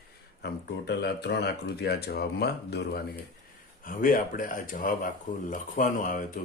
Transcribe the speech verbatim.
આમ ટોટલ આ ત્રણ આકૃતિ આ જવાબમાં દોરવાની. હવે આપણે આ જવાબ આખો લખવાનો આવે તો